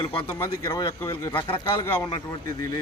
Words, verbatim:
కొంతమందికి ఇరవై ఒక్క వేలు రకరకాలుగా ఉన్నటువంటిది